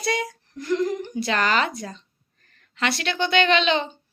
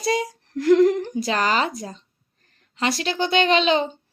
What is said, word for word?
যা যা, হাসিটা কোথায় গেল?